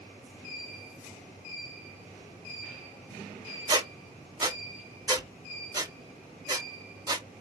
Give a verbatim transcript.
(no speech)